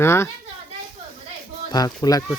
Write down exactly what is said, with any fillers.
ฮะฝากกดไลค์กด